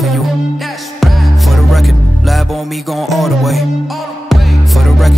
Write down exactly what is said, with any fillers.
for you. For the record, lab on me going all the way. For the record.